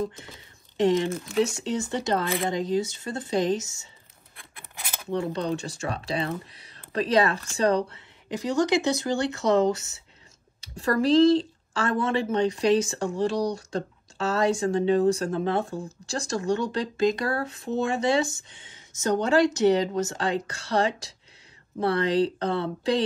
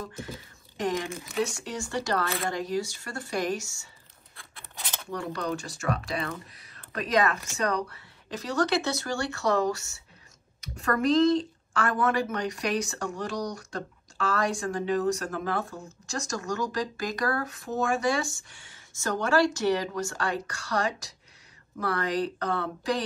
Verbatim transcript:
And this is the die that I used for the face. Little bow just dropped down. But yeah, so if you look at this really close, for me, I wanted my face a little, the eyes and the nose and the mouth just a little bit bigger for this. So what I did was I cut my um, face